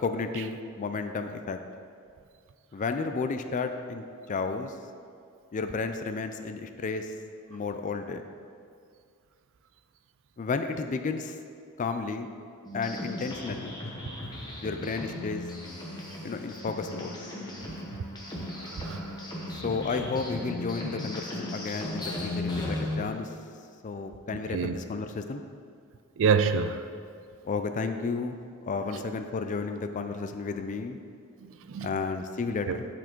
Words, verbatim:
cognitive momentum effect. When your body starts in chaos, your brain remains in stress mode all day. When it begins calmly and intentionally, your brain stays, you know, in focus mode. So I hope we will join the conversation again in the future if we get a chance. So can we wrap up this Yeah, conversation? yeah, sure. Okay, thank you uh, once again for joining the conversation with me, and see you later.